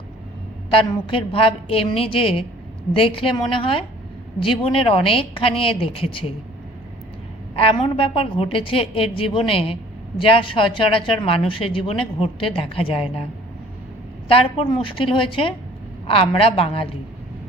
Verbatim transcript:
তার মুখের ভাব এমনি যে দেখলে মনে হয় জীবনের অনেকখানি এ দেখেছে। এমন ব্যাপার ঘটেছে এর জীবনে যা সচরাচর মানুষের জীবনে ঘটতে দেখা যায় না। তারপর মুশকিল হয়েছে আমরা বাঙালি।